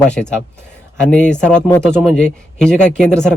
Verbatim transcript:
भाषेचा. आणि सर्वात महत्त्वाचं म्हणजे हे जे काही केंद्र सरकार